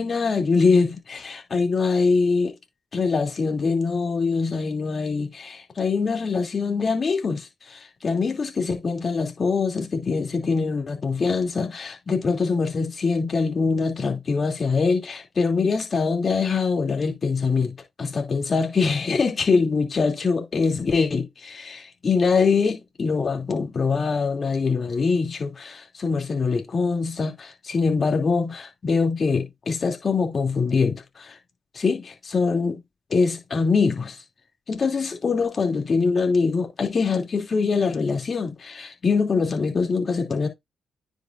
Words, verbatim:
nada, Juliet. Ahí no hay relación de novios, ahí no hay, hay una relación de amigos, de amigos que se cuentan las cosas, que tie- se tienen una confianza, de pronto su merced siente algún atractivo hacia él, pero mire hasta dónde ha dejado volar el pensamiento, hasta pensar que, que el muchacho es gay. Y nadie lo ha comprobado, nadie lo ha dicho, su merced no le consta. Sin embargo, veo que estás como confundiendo, ¿sí? Son, es amigos. Entonces, uno cuando tiene un amigo, hay que dejar que fluya la relación. Y uno con los amigos nunca se pone a